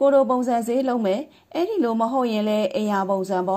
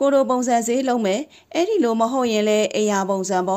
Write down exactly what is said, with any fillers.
ကိုရိုပုံစံဈေးလုံးမယ်အဲ့ဒီလိုမဟုတ်ရင်လည်းအရာပုံစံ